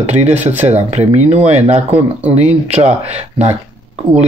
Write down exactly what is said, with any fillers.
trideset sedam. Preminuo je nakon linča na ulici